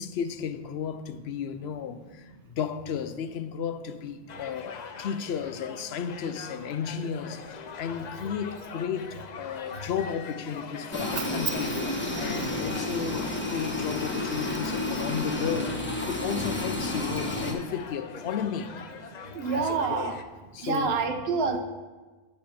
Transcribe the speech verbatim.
kids can grow up to be, you know, doctors. They can grow up to be uh, teachers and scientists and engineers and create great uh, job opportunities for our country, and also create job opportunities around the world. It also helps, you know, benefit the economy as a whole. Yeah, yeah, So I too